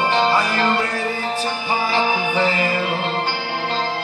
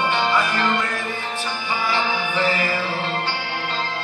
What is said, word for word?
Are you ready to part the veil?